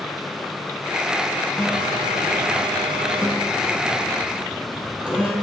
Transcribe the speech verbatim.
(no speech)